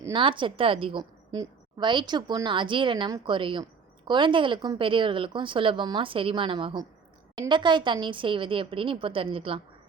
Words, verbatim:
நார்ச்சத்து அதிகம். வயிற்றுப்புண் அஜீரணம் குறையும். குழந்தைகளுக்கும் பெரியவர்களுக்கும் சுலபமாக செரிமானமாகும். வெண்டைக்காய் தண்ணீர் செய்வது எப்படின்னு இப்போ தெரிஞ்சுக்கலாம்.